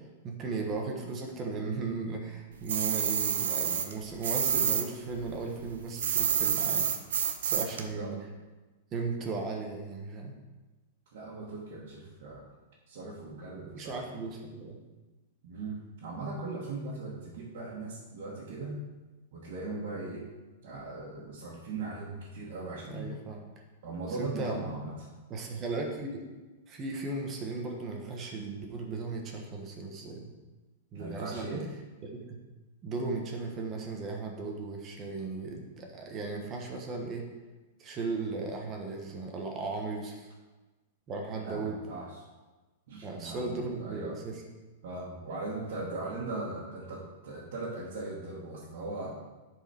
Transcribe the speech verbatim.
ممكن يبقى واخد فلوس اكتر من من ممثل موجود في فيلم من اول فيلم بس في الفيلم عادي، بس عشان يبقى قيمته عالية يعني فاهم. لا هو تركي آل الشيخ صارف ومكلف. مش عارف فلوس مم. عامة كل الأفلام دلوقتي بقت تجيب بقى ناس دلوقتي كده، وتلاقيهم بقى إيه، آه، صارفين عليهم كتير قوي عشان ايوه فاهم. بس الموضوع ده انت بيطلع عامة. بس خلي بالك في في في ممثلين برضه ما ينفعش الدور بتاعهم يتشال خالص يعني ازاي، ما يعني ينفعش مثلا إيه؟ دورهم يتشال في فيلم مثلا زي أحمد داوود وهشام يعني. يعني ما ينفعش مثلا إيه تشيل أحمد عز أو عمرو يوسف ولا أحمد لا ما داوود. ينفعش. يعني السؤال يعني دور أيوه. أساسي. اه وبعدين انت وبعدين ده ده انت التلات اجزاء يتضربوا اصلا، هو